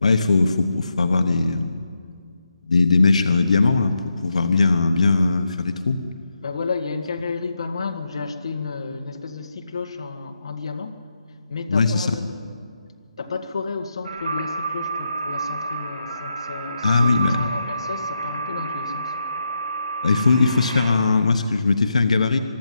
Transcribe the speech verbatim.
Ouais, il faut, faut, faut avoir des, des, des mèches à diamant là, pour pouvoir bien, bien faire des trous. Bah voilà, il y a une quincaillerie pas loin, donc j'ai acheté une, une espèce de cycloche en, en diamant. Mais t'as Ouais, c'est ça. pas, t'as pas de forêt au centre de la cycloche pour, pour la centrer. euh, C'est c'est- c'est Ah oui, un, bah, c'est un renverseur, ça part un peu dans tous les sens. il faut, il faut se faire un. Moi, ce que je m'étais fait un gabarit